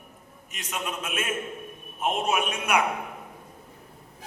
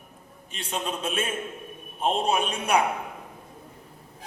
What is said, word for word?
ಈ ಸಂದರ್ಭದಲ್ಲಿ ಅವರು ಅಲ್ಲಿಂದ